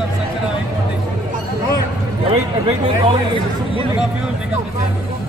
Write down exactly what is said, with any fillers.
Wait, wait, wait, all